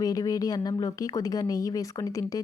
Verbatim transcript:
వేడి వేడి అన్నంలోకి కొద్దిగా నెయ్యి వేసుకొని తింటే